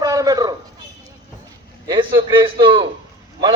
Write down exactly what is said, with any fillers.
Better. Yesukristu